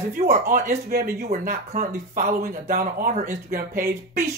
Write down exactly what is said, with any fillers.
If you are on Instagram and you are not currently following Adana on her Instagram page, be sure